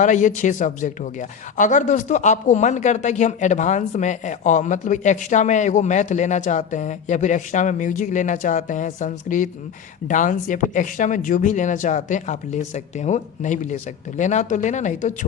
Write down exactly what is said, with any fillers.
हमारा ये छः सब्जेक्ट हो गया। अगर दोस्तों आपको मन करता है कि हम एडवांस में और मतलब एक्स्ट्रा में एगो मैथ लेना चाहते हैं या फिर एक्स्ट्रा में म्यूजिक लेना चाहते हैं, संस्कृत, डांस या फिर एक्स्ट्रा में जो भी लेना चाहते हैं आप ले सकते हो, नहीं भी ले सकते हो। लेना तो लेना, नहीं तो